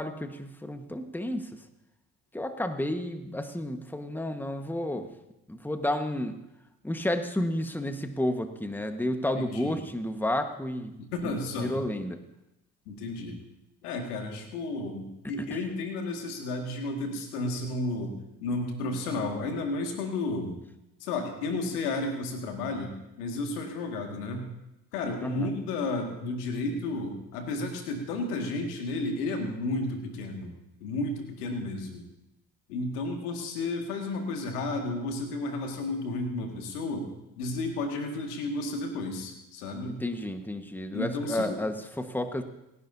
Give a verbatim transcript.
que eu tive foram tão tensas que eu acabei, assim, falando, não, não, eu vou, vou dar um, um chat sumiço nesse povo aqui, né? Dei o tal Entendi. do ghosting, do vácuo e virou lenda. Entendi. É, cara, tipo, eu entendo a necessidade de manter distância no, no âmbito profissional, ainda mais quando, sei lá, eu não sei a área que você trabalha, mas eu sou advogado, né? Cara, o mundo da, do direito, apesar de ter tanta gente nele, ele é muito pequeno, muito pequeno mesmo. Então, você faz uma coisa errada, ou você tem uma relação muito ruim com uma pessoa, isso daí pode refletir em você depois, sabe? Entendi, entendi. Então, as, as fofocas